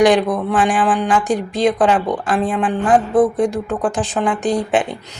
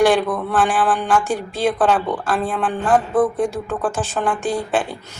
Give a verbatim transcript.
ছেলের বউ মানে আমার নাতির বিয়ে করাবো, আমি আমার নাত বউকে দুটো কথা শোনাতেই পারি।